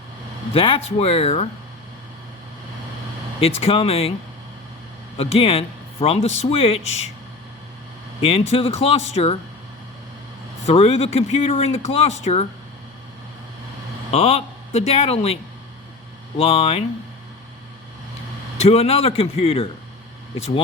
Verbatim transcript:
That's where it's coming, again, from the switch into the cluster, through the computer in the cluster, up the data link line to another computer. It's one